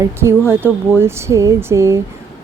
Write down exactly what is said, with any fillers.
আর কেউ হয়তো বলছে যে